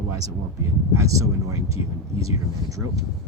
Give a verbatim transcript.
Otherwise, it won't be as so annoying to you and easier to manage rope.